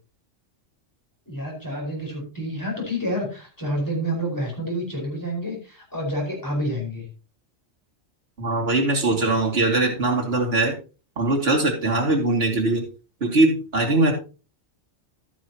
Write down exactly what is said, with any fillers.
यार चार दिन की छुट्टी, हाँ तो ठीक है यार। चार दिन में हम लोग वैष्णो देवी चले भी जाएंगे और जाके आ भी जाएंगे। हाँ वही मैं सोच रहा हूँ कि अगर इतना मतलब है, हम लोग चल सकते हैं हाँ भी घूमने के लिए, क्योंकि आई थिंक मैं